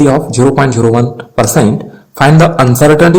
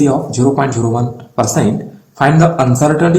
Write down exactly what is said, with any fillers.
of zero point zero one percent, find the uncertainty